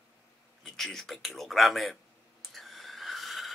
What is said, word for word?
δυadzέσσερα κιλογράμμ.